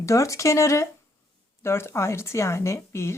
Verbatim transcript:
dört kenarı, dört ayrıtı yani bir,